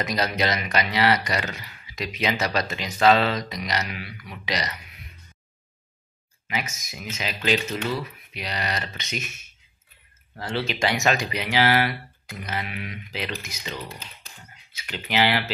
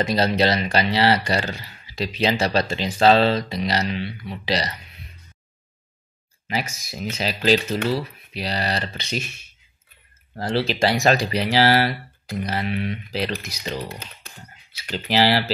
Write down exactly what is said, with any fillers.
tinggal menjalankannya agar Debian dapat terinstall dengan mudah. Next, ini saya clear dulu biar bersih. Lalu kita install Debiannya dengan Peru distro. Nah, scriptnya